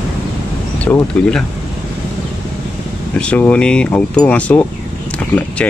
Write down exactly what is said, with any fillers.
So tu je lah. So ni auto masuk. Aku nak check